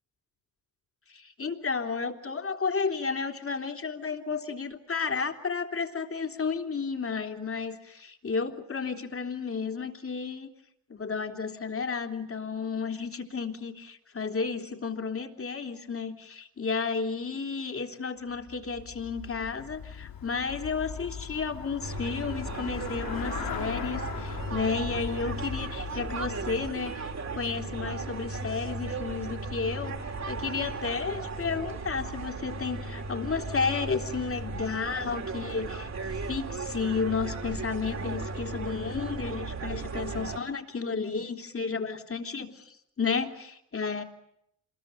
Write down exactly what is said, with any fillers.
Então, eu tô na correria, né? Ultimamente eu não tenho conseguido parar para prestar atenção em mim mais, mas eu prometi para mim mesma que eu vou dar uma desacelerada, então a gente tem que fazer isso, se comprometer a isso, né? E aí, esse final de semana eu fiquei quietinha em casa, mas eu assisti alguns filmes, comecei algumas séries, né? E aí eu queria, já que você, né, conhece mais sobre séries e filmes do que eu, eu queria até te perguntar se você tem alguma série assim legal que fixe o nosso pensamento, a gente esqueça do mundo e a gente preste atenção só naquilo ali, que seja bastante, né?